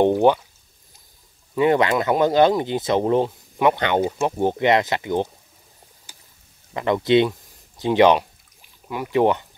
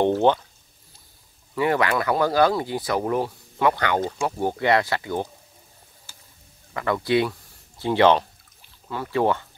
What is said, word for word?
Xù á, nếu các bạn mà không ớn ớn thì chiên xù luôn. Móc hàu, móc ruột ra, sạch ruột. Bắt đầu chiên, chiên giòn, mắm chua.